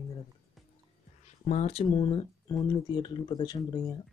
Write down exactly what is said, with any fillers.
March മൂന്ന് മൂന്നിന് തിയേറ്ററിൽ പ്രദർശനം തുടങ്ങിയ